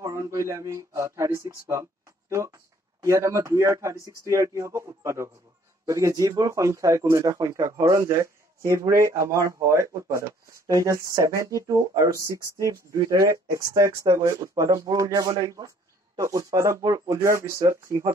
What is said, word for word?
হৰণ কৰিলে আমি thirty-six পাম তো ইয়াত আমাৰ two আৰু thirty-six টো ইয়াৰ কি হ'ব উৎপাদক হ'ব গতিকে যিবোৰ সংখ্যাই কোনো এটা সংখ্যাক হৰণ যায় সেইবোৰে আমাৰ হয় উৎপাদক তো এটা seventy-two আৰু sixty দুইটাৰে এক্সট্ৰা এক্সট্ৰা গৈ উৎপাদকবোৰ উলিয়াব লাগিব তো উৎপাদকবোৰ উলিওৱাৰ পিছত সিহঁত